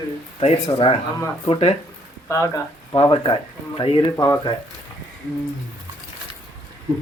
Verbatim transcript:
தயிர் சோறா? ஆமாம். கூட்டு பாவக்காய். பாவக்காய், தயிர், பாவக்காய்.